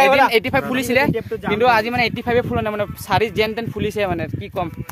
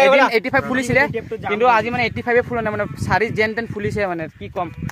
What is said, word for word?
এদিন eighty five ফুলিছিলে কিন্তু আজি মানে এইটি ফাইভে ফুলা নাই মানে চাৰি যেন তেন ফুলিছে মানে কি কম।